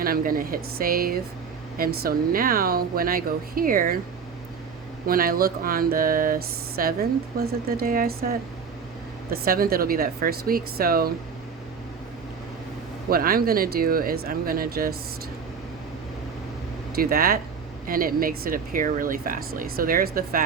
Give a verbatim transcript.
and I'm gonna hit save. And so now when I go here, when I look on the seventh, was it the day I said? The seventh, it'll be that first week. So what I'm gonna do is I'm gonna just do that, and it makes it appear really fastly. So there's the fact